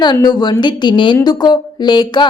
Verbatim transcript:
నన్ను వండి తినేందుకో లేక